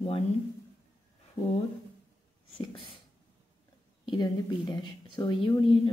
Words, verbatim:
one four six இது வந்து P dash. So union